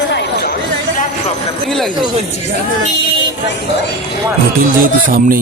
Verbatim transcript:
hotel যেহেতু সামনেই